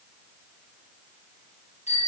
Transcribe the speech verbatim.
(no speech)